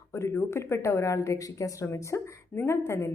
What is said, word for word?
ഒരു ലൂപ്പിൽപ്പെട്ട ഒരാൾ രക്ഷിക്കാൻ ശ്രമിച്ച് നിങ്ങൾ തന്നെ